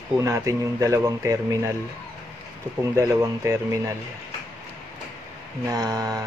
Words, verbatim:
po natin yung dalawang terminal. Ito pong dalawang terminal na